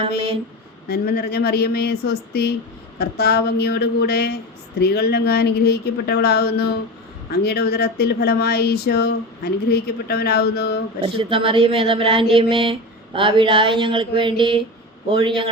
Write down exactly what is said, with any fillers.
നന്മ നിറഞ്ഞ മറിയമേ സ്വസ്തി, കർത്താവ് അങ്ങയോടുകൂടെ സ്ത്രീകളിൽ അങ്ങ് അനുഗ്രഹിക്കപ്പെട്ടവളാവുന്നു. അങ്ങയുടെ ഉദരത്തിൽ ഫലമായി ഈശോ അനുഗ്രഹിക്കപ്പെട്ടവനാവുന്നു. പരിശുദ്ധ മറിയമേ തമ്പുരാന്റെയമ്മേ, പാപികളായ ഞങ്ങൾക്ക് വേണ്ടി ഇപ്പോഴും ഞങ്ങൾ